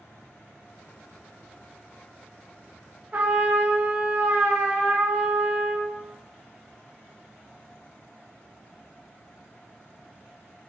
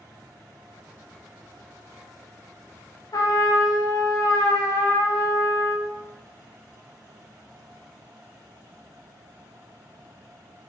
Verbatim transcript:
(no speech)